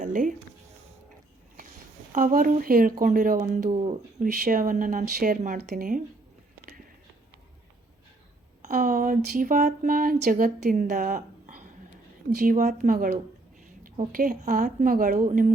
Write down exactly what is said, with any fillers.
ಅಲ್ಲಿ ಅವರು ಹೇಳ್ಕೊಂಡಿರೋ ಒಂದು ವಿಷಯವನ್ನು ನಾನು ಶೇರ್ ಮಾಡ್ತೀನಿ. ಜೀವಾತ್ಮ ಜಗತ್ತಿಂದ ಜೀವಾತ್ಮಗಳು ಓಕೆ ಆತ್ಮಗಳು ನಿಮ್ಮ